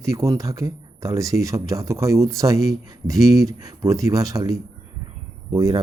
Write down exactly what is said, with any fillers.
দৃষ্টিকোণ থাকে তাহলে সেই সব জাতক হয় উৎসাহী, ধীর, প্রতিভাশালী ও এরা